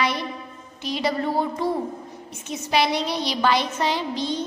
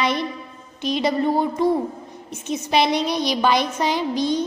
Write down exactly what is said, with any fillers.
by T W O two, इसकी spelling है, ये बाइक्स है बी